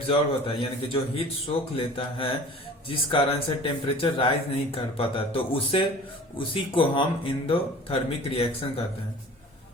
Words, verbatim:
Absorb होता है, यानी कि जो हीट सोख लेता है, जिस कारण से टेम्परेचर राइज नहीं कर पाता, तो उसे उसी को हम एंडोथर्मिक रिएक्शन कहते हैं।